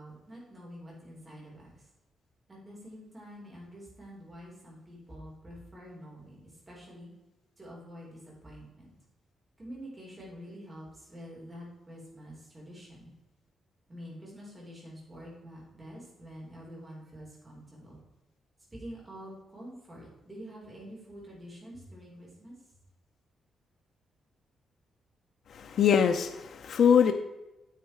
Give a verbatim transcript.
not knowing what's inside of us. At the same time, I understand why some people prefer knowing, especially to avoid disappointment. Communication really helps with that Christmas tradition. I mean, Christmas traditions work best when everyone feels comfortable. Speaking of comfort, do you have any food traditions during Christmas? Yes, food